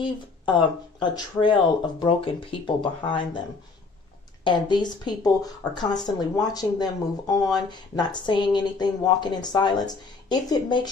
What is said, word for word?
leave uh, a trail of broken people behind them. And these people are constantly watching them move on, not saying anything, walking in silence. If it makes